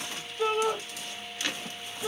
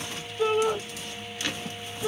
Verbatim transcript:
(no speech)